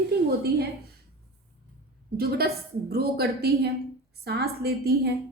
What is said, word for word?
thing होती है जो बेटा ग्रो करती है, सांस लेती है,